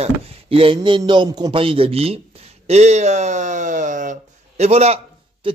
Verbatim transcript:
il a une énorme compagnie d'habits. Et, euh, et voilà.